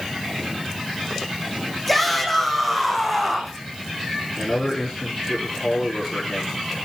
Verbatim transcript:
Get off! Another instant it was all over for him.